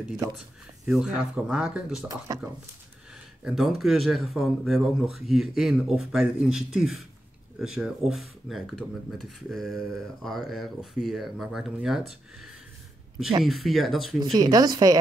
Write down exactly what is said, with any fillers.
die dat heel gaaf ja. kan maken. Dat is de achterkant. En dan kun je zeggen van, we hebben ook nog hierin of bij het initiatief, dus, uh, of nou, je kunt dat met, met de uh, R R of V R, maar maakt helemaal niet uit. Misschien ja. via, dat is misschien, via, dat is V R.